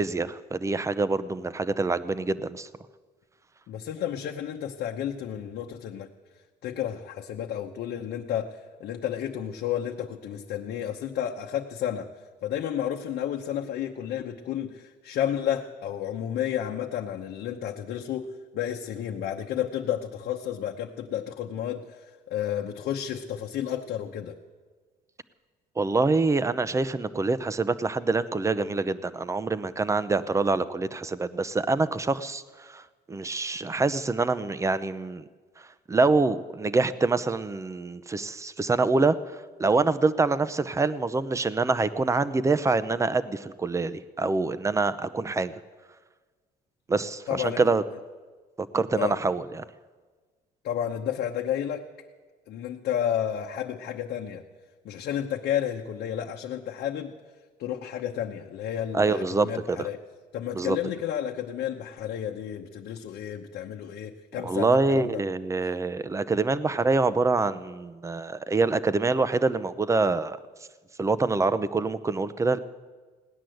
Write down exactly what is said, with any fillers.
الفيزياء، فدي حاجة برضو من الحاجات اللي عجباني جدا الصراحة. بس انت مش شايف ان انت استعجلت من نقطة انك تكره حاسبات، او تقول ان انت اللي انت لقيته مش هو اللي انت كنت مستنيه؟ اصل انت اخدت سنة، فدايما معروف ان اول سنة في اي كلية بتكون شاملة او عمومية عامة عن اللي انت هتدرسه باقي السنين. بعد كده بتبدأ تتخصص، بعد كده بتبدأ تاخد مواد آه، بتخش في تفاصيل اكتر وكده. والله أنا شايف إن كلية حاسبات لحد الآن كلية جميلة جدا، أنا عمري ما كان عندي اعتراض على كلية حاسبات، بس أنا كشخص مش حاسس إن أنا م- يعني م- لو نجحت مثلا في س- في سنة أولى، لو أنا فضلت على نفس الحال ما أظنش إن أنا هيكون عندي دافع إن أنا أدي في الكلية دي أو إن أنا أكون حاجة، بس فعشان طبعا كده انت فكرت إن أنا اه أحول يعني. طبعا الدافع ده جاي لك ان انت حابب حاجة تانية، مش عشان انت كاره الكلية، لا عشان انت حابب تروح حاجة تانية اللي هي أيوه الأكاديمية بالظبط كده. البحرية. طب ما بالظبط تكلمني كده. كده على الأكاديمية البحرية دي، بتدرسوا ايه، بتعملوا ايه، كام سنة، والله الكلام ده؟ آه، الأكاديمية البحرية عبارة عن آه، هي الأكاديمية الوحيدة اللي موجودة في الوطن العربي كله، ممكن نقول كده،